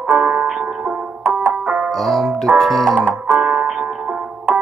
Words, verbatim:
I'm the king.